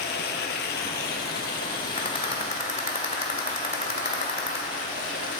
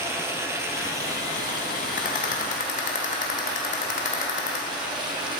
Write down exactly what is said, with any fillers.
(no speech)